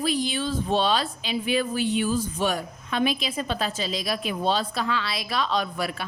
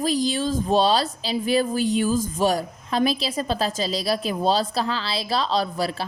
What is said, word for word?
we use was and where we use were. हमें कैसे पता चलेगा कि was कहाँ आएगा और were कहाँ